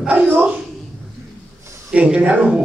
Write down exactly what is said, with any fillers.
Hay dos que en general nos